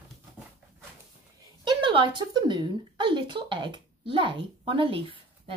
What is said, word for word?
In the light of the moon, a little egg lay on a leaf.